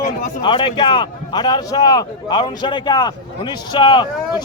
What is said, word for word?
আড়াইকা আঠারোশো আড়াইশো উনিশশো